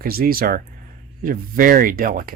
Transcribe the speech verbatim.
because these are these are very delicate.